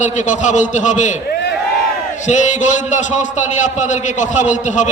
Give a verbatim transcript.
আপনাদেরকে কথা বলতে হবে, সেই গোয়েন্দা সংস্থা নিয়ে আপনাদেরকে কথা বলতে হবে।